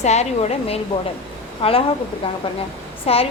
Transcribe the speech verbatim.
சாரியோட மேல் பார்டர் அழகாக கொடுத்துருக்காங்க பாருங்கள். சாரி